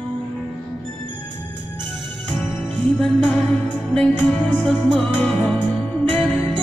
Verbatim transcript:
Khi ban mai đánh thức giấc mơ hồng đêm